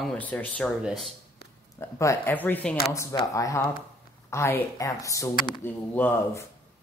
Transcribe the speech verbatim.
with their service. But everything else about IHOP, I absolutely love.